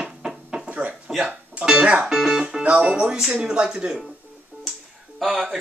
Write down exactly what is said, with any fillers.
Correct. Yeah. Okay. Now, now, what were you saying you would like to do? Uh,